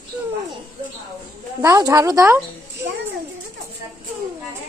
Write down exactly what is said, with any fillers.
दाओ झाड़ू दाओ।